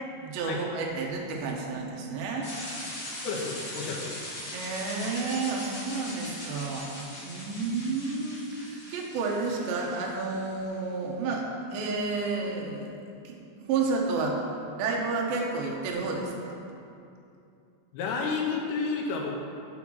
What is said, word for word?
情報を得てるって感じなんですね。そうです、そうです。おっしゃる通りです。へえー、そうなんですか。うーん、結構あれですか、あのー、まあ、えー、コンサートは、ライブは結構行ってる方ですか？ライブというよりかはもう